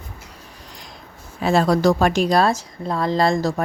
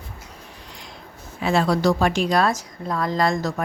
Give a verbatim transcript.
দেখো দোপাটি গাছ, লাল লাল দোপাটি।